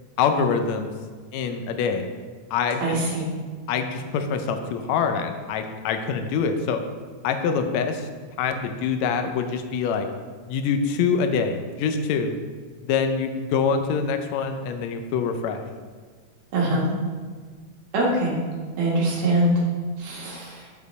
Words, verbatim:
algorithms in a day. I I see. I just pushed myself too hard, and I I couldn't do it. So I feel the best time to do that would just be like you do two a day, just two. Then you go on to the next one, and then you feel refreshed. Uh-huh. Okay, I understand.